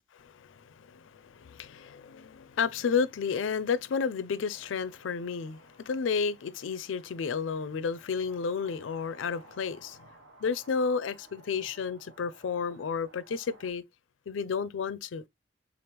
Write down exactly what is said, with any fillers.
Absolutely, and that's one of the biggest strengths for me. At the lake, it's easier to be alone without feeling lonely or out of place. There's no expectation to perform or participate if you don't want to.